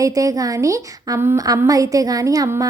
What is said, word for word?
అయితే కానీ అమ్మ అమ్మ అయితే కానీ అమ్మ